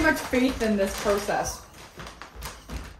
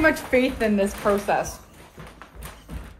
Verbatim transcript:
much faith in this process.